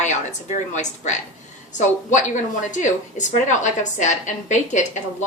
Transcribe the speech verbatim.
out. It's a very moist bread. So what you're going to want to do is spread it out like I've said and bake it at a low